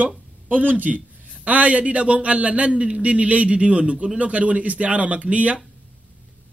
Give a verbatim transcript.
o munti aya ɗiɗa bon Allah nandini leydi ndi wonɗum ko ɗum ɗon kadi woni isti'ara makniya